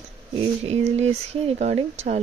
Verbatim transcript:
ఈ ఈ screen recording చాలు.